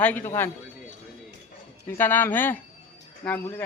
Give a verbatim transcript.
भाई की दुकान, इनका नाम है, नाम भूल गया।